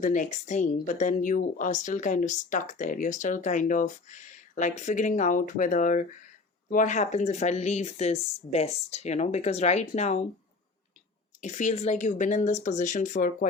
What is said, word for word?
the next thing, but then you are still kind of stuck there. You're still kind of like figuring out whether what happens if I leave this best, you know, because right now it feels like you've been in this position for quite